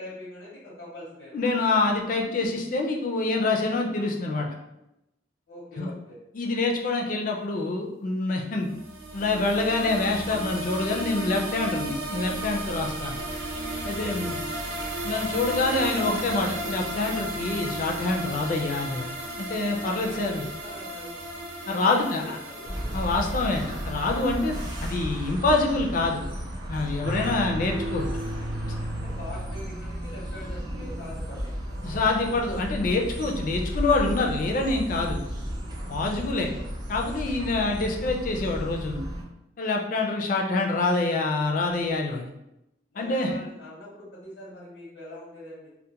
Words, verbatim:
Typing అనేది ఇంక compulsory అనమాట. నేను అది టైప్ చేసిస్తే నీకు ఏం రాశానో అని తెలుస్తుందనమాట. ఓకే. ఓకే. ఇది నేర్చుకోవడానికెళ్ళినప్పుడు నే నేను వెళ్ళగానే మాస్టర్ నన్ను చూడగానే నేను లెఫ్ట్ హ్యాండర్‌ని. లెఫ్ట్ హ్యాండ్‌తో రాస్తాను. అయితే నన్ను చూడగానే ఆయన ఒకటే మాట, "లెఫ్ట్ హ్యాండర్‌కి షార్ట్ హ్యాండ్ రాదయ్యా" అన్నాడు. అంటే పర్లేదు సార్ రాదు. ఆ! వాస్తవమే. రాదు అంటే అది ఇంపాసిబుల్ కాదు. అది ఎవరైనా నేర్చుకోవచ్చు. ఫాస్ట్‌గా గిన్నెకి లెఫ్ట్ హ్యాండ్ వస్తే సాధ్యపడదు. సాధ్యపడదు. అంటే నేర్చుకోవచ్చు. నేర్చుకునే వాళ్ళు ఉన్నారు. లేరని ఏం కాదు. పాజిబులే. కాకపోతే ఈయన డిస్కరేజ్ చేసేవాడు రోజు. లెఫ్ట్ హ్యాండర్‌కి షార్ట్ హ్యాండ్ రాదయ్యా, రాదయ్యా అనేవాడు. అంటే అలా అన్నప్పుడు ప్రతిసారి మరి మీకు ఎలా ఉండేదండి?